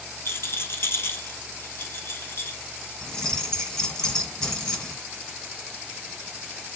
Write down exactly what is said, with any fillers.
(no speech)